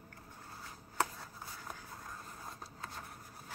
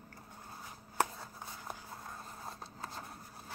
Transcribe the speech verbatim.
(no speech)